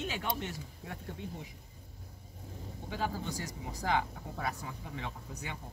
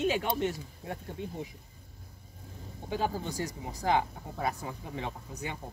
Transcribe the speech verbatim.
bem legal mesmo, ela fica bem roxa. Vou pegar pra vocês pra mostrar a comparação aqui, pra melhor pra fazer a comparação.